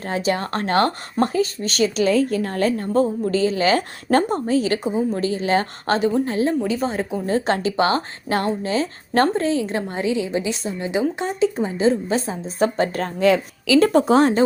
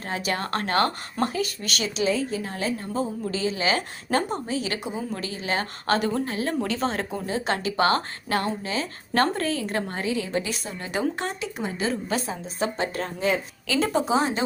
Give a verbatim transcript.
ராஜா. ஆனால் மகேஷ் விஷயத்தில் என்னால் நம்பவும் முடியலை, நம்பாமல் இருக்கவும் முடியலை. அதுவும் நல்ல முடிவாக இருக்கும்னு கண்டிப்பாக நான் உன்னை நம்புகிறேங்கிற மாதிரி ரேவதி சொன்னதும் கார்த்திக் வந்து ரொம்ப சந்தோஷப்படுறாங்க. இந்த பக்கம் அந்த